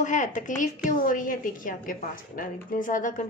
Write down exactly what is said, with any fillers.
है, तकलीफ क्यों हो रही है? देखिए आपके पास ना इतने ज़्यादा